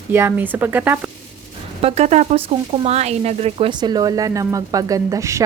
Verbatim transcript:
Yummy. So pagkatapos, pagkatapos kong kumain, nag-request si Lola na magpaganda siya.